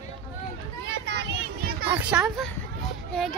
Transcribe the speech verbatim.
עכשיו